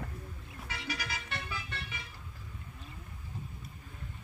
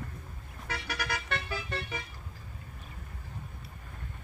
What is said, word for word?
(no speech)